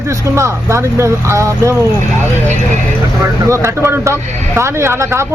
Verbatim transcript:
తీసుకున్నా దానికి మేము మేము కట్టుబడి ఉంటాం. కానీ అలా కాకుండా